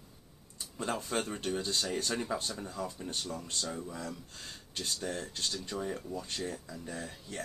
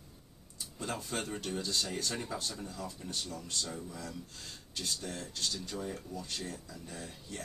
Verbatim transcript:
without further ado, as I say, it's only about seven and a half minutes long, so um, just uh, just enjoy it, watch it, and uh, yeah,